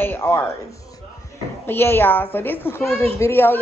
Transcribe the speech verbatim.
Rs. But yeah, y'all. So this concludes this video.